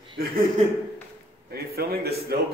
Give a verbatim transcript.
Are you filming the snow?